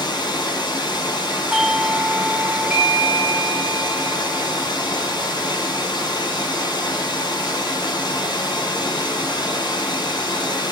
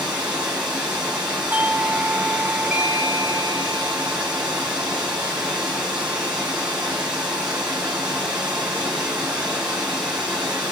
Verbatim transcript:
(no speech)